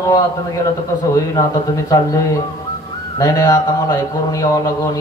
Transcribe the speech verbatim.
तुम्ही गेला तर कसं होईल आता तुम्ही चालले नाही नाही आता मला हे करून यावं लागून